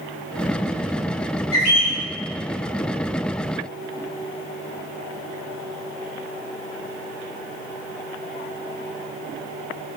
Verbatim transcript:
(no speech)